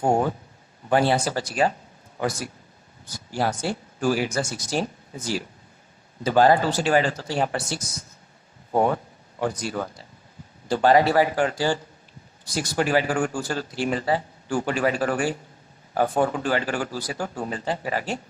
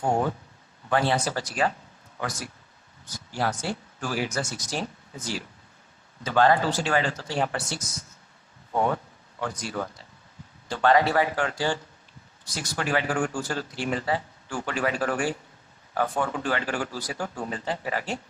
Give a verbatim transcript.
Four, one यहाँ से बच गया और यहाँ से टू एट ज़ा सिक्सटीन, ज़ीरो। दोबारा टू से डिवाइड होता है तो यहाँ पर सिक्स, फोर और ज़ीरो आता है। दोबारा डिवाइड करते हो, सिक्स को डिवाइड करोगे टू से तो थ्री मिलता है, टू को डिवाइड करोगे फोर को डिवाइड करोगे टू से तो टू मिलता है, फिर आगे